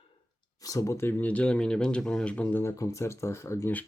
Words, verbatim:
W sobotę i w niedzielę mnie nie będzie, ponieważ będę na koncertach Agnieszki